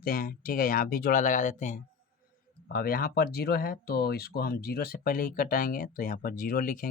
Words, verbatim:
सकते हैं। ठीक है, यहाँ भी जोड़ा लगा देते हैं। अब यहाँ पर जीरो है तो इसको हम जीरो से पहले ही कटाएंगे, तो यहाँ पर जीरो लिखेंगे।